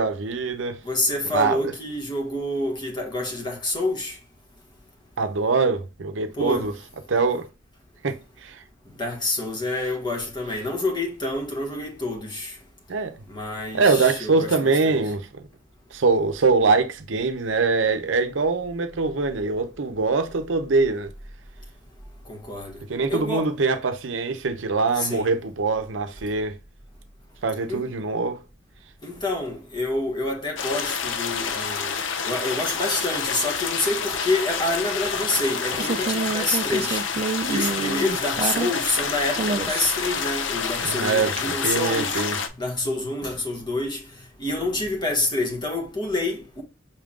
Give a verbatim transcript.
da vida. Você falou Nada. que jogou, que tá- gosta de Dark Souls? Adoro, joguei Pô, todos, até o. Dark Souls é, eu gosto também. Não joguei tanto, não joguei todos, É, é, o Dark mas eu Souls gosto também, bastante. Soul, Soul Likes Games, né? É, é igual um Metroidvania, ou tu gosta ou tu odeia, né? Concordo. Porque nem Eu todo mundo go... tem a paciência de ir lá, morrer Sim. pro boss, nascer, fazer tudo de novo. Então, eu, eu até gosto do. Eu, eu gosto bastante, só que eu não sei porquê. Ah, na verdade eu não sei, é porque eu tinha o P S três. E os primeiros Dark Souls são da época do P S três, né? O Dark Souls É, um, tem, tem. Dark Souls um, Dark Souls dois. E eu não tive P S três, então eu pulei o